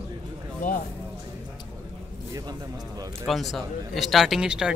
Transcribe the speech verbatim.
वाह, ये बंदा मस्त भाग रहा है। कौन सा? Starting start